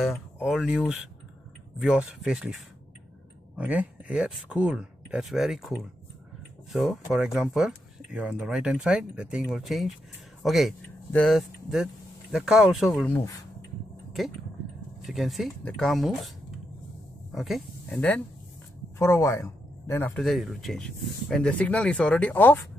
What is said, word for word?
all news Vios facelift. Okay, yes, cool. That's very cool. So for example, you're on the right hand side, the thing will change. Okay, the the the car also will move. Okay, so you can see the car moves. Okay, and then for a while, then after that it will change. When the signal is already off,